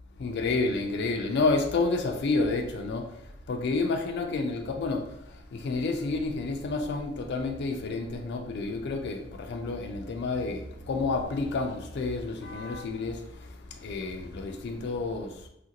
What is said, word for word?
Increíble, increíble. No, es todo un desafío, de hecho, ¿no? Porque yo imagino que en el campo, bueno, ingeniería civil y ingeniería de sistemas son totalmente diferentes, ¿no? Pero yo creo que, por ejemplo, en el tema de cómo aplican ustedes, los ingenieros civiles, eh, los distintos